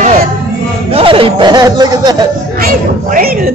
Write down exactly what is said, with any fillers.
That ain't bad. Look at that. I ain't complaining.